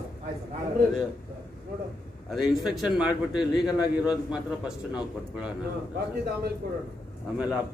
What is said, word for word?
ಅದೇ ಅದೇ ಇನ್ಸ್ಪೆಕ್ಷನ್ ಮಾಡಿಬಿಟ್ಟು ಲೀಗಲ್ ಆಗಿ ಇರೋದಕ್ಕೆ ಮಾತ್ರ ಫಸ್ಟ್ ನಾವು ಕೊಟ್ಬಿಡೋಣ, ಆಮೇಲೆ